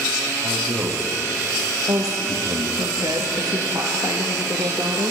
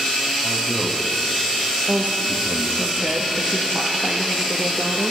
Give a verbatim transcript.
Although, health becomes the said as his top fighting little daughter.